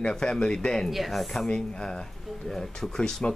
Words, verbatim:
The family then yes. uh, coming uh, uh, to Christmas.